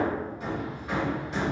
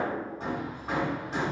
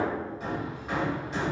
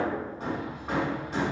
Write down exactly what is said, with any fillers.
(no speech)